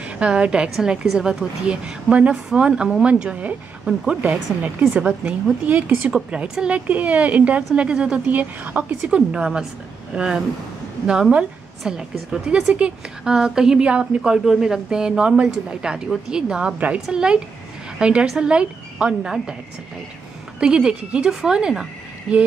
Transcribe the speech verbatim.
Direct sunlight की ज़रूरत होती है, वरना फर्न अमूमन जो है उनको डायरेक्ट सनलाइट की ज़रूरत नहीं होती है। किसी को ब्राइट सनलाइट की इनडायरेक्ट सनलाइट की ज़रूरत होती है और किसी को नॉर्मल नॉर्मल सनलाइट की ज़रूरत होती है। जैसे कि आ, कहीं भी आप अपने कॉरिडोर में रख दें, नॉर्मल जो लाइट आ रही होती है, ना ब्राइट सनलाइट, इनडायरेक्ट सनलाइट और ना डायरेक्ट सनलाइट। तो ये देखिए, ये जो फर्न है ना, ये